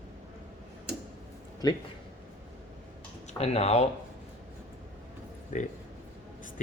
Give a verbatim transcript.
Click. And now the